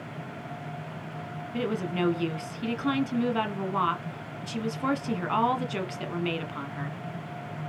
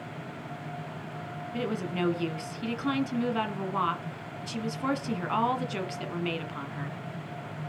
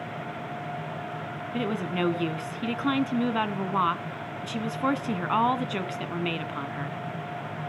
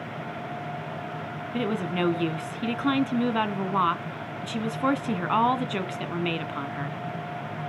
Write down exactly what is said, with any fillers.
But it was of no use. He declined to move out of the lot, and she was forced to hear all the jokes that were made upon her.